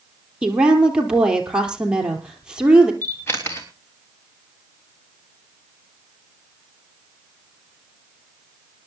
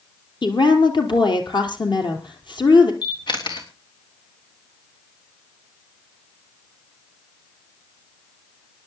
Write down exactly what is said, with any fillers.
He ran like a boy across the meadow, through the